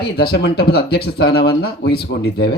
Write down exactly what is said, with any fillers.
ದಶಮಂಟಪದ ಅಧ್ಯಕ್ಷ ಸ್ಥಾನವನ್ನು ವಹಿಸಿಕೊಂಡಿದ್ದೇವೆ.